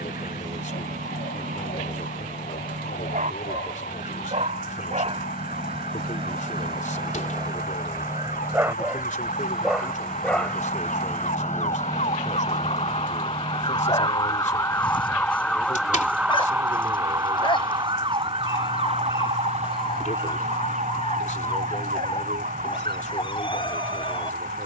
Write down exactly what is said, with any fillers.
technology and non-limited input, added technologies function. They couldn't be feeling the same inevitability, and became so incredibly potent at the latter stage while the engineers carefully made them undo. Professor Alonso ordered London, son of the mayor, and everything. Differed. Missus Loveday would never been transferred only daughter to the hands of a